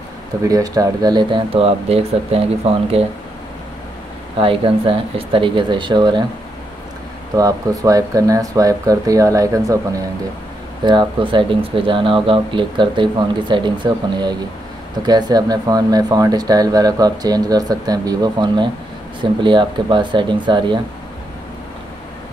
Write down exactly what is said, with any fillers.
तो video start कर लेते हैं। तो आप देख सकते हैं कि फ़ोन के आइकन्स हैं इस तरीके से शो हो रहे हैं। तो आपको स्वाइप करना है, स्वाइप करते ही ऑल आइकन्स ओपन हो जाएंगे। फिर आपको सेटिंग्स पे जाना होगा, क्लिक करते ही फ़ोन की सेटिंग्स ओपन हो जाएगी। तो कैसे अपने फ़ोन में फ़ॉन्ट स्टाइल वगैरह को आप चेंज कर सकते हैं वीवो फ़ोन में, सिंपली आपके पास सेटिंग्स आ रही है।